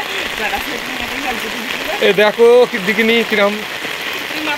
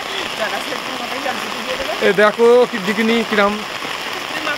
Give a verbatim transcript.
এ দেখো দিকিনি কিরাম